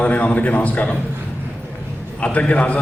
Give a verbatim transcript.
అందరికీ నమస్కారం. అద్దంకి రాజా